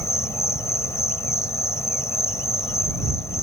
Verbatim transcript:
(no speech)